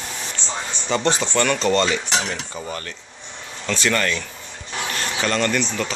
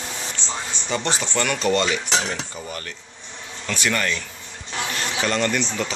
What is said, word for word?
Tapos takpan ng kawali. I mean, kawali. Ang sinaing. Kailangan din